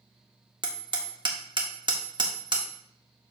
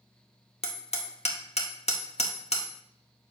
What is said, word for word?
(no speech)